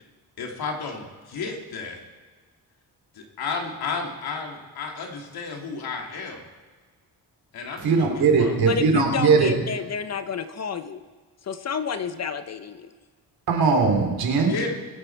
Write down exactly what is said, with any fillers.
if I don't get that, I'm, I'm, I'm, I understand who I am. And I if you don't get it, if but if you, you don't, don't get, get it, it, they're not going to call you. So someone is validating you. Come on, Jen. Yeah.